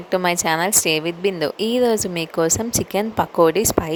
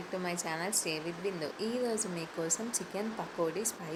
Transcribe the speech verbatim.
To my channel stay with బిందు. ఈరోజు మీకోసం chicken pakodi spy